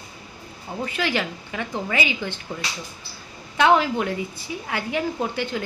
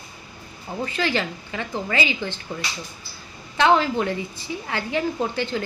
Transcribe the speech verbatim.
অবশ্যই জানো, কেন তোমরাই রিকোয়েস্ট করেছো। তাও আমি বলে দিচ্ছি, আজকে আমি করতে চলে